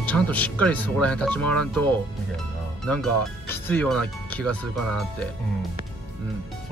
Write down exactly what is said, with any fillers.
ちゃんとしっかりそこら辺立ち回らんとなんかきついような気がするかなって。うん、うん